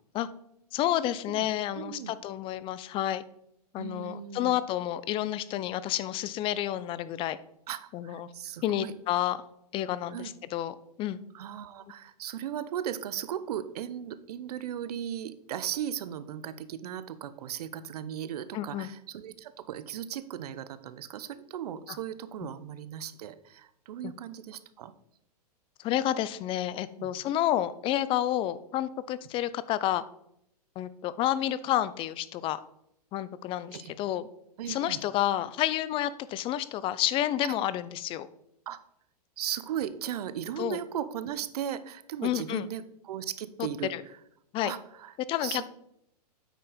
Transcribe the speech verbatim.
あ、そうですね。あの、しうん。たと思います。はい。うあの、そのーん。後もいろんな人に私も勧めるようになるぐらい、あ、あの、気に入っすごい。た映画なんではい。すけど、うん。ああ、それはどうですか？すごくエンドインド料理らしいその文化的なとか、こう生活が見えるとか、うんうん。そういうちょっとこうエキゾチックな映画だったんですか？それともあ、そういうところはあんまりなしで、どういうん。う感じでしたか？それがですね、えっと、その映画を監督してる方が、うんと、アーミル・カーンっていう人が監督なんですけど、ええそのええ。人が俳優もやってて、その人が主演ではい。もあるんですよ。あ、すごい。じゃあ、いろんなそう。役をこなして、でもうんうん。自分でこう仕切っている。撮ってる。はい。あ、で、多分きゃす